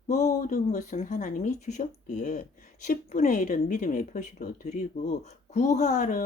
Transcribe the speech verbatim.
모든 것은 하나님이 주셨기에 십분의 일은 믿음의 표시로 드리고 구할은